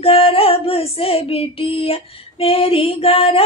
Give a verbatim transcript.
गर्भ से बिटिया मेरी गर्भ